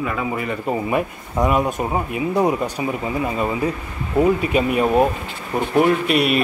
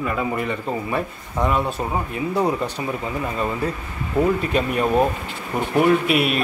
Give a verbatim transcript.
நடைமுறையில் இருக்க உண்மை. அதனால தான் சொல்கிறோம், எந்த ஒரு கஸ்டமருக்கு வந்து நாங்கள் வந்து குவாலிட்டி கம்மியாவோ ஒரு குவாலிட்டி